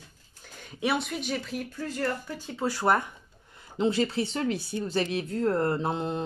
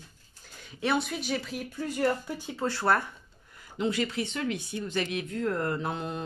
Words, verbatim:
Et ensuite, j'ai pris plusieurs petits pochoirs. Donc, j'ai pris celui-ci. Vous aviez vu euh, dans mon